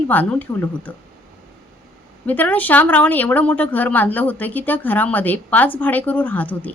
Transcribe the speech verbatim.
बांधून ठेवलं होतं. मित्रांनो, शामरावने एवढं मोठं घर बांधलं होतं की त्या घरामध्ये पाच भाडेकरू राहत होते.